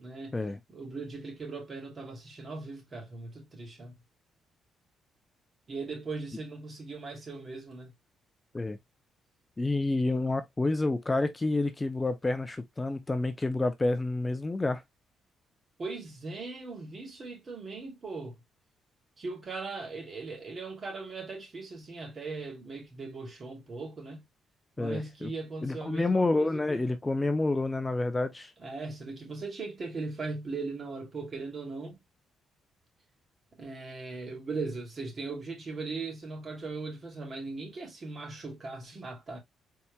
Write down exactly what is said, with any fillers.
né? É. O, o dia que ele quebrou a perna, eu tava assistindo ao vivo, cara. Foi muito triste, ó. E aí depois disso ele não conseguiu mais ser o mesmo, né? É. E uma coisa, o cara que ele quebrou a perna chutando também quebrou a perna no mesmo lugar. Pois é, eu vi isso aí também, pô. Que o cara, ele, ele, ele é um cara meio até difícil, assim, até meio que debochou um pouco, né? É, Mas eu- que ele aconteceu a mesma comemorou, coisa né? com. Ele comemorou, né? Na verdade. É, sendo que você tinha que ter aquele fair play ali na hora, pô, querendo ou não. É, beleza, vocês têm o objetivo ali, se nocautear o adversário, mas ninguém quer se machucar, se matar.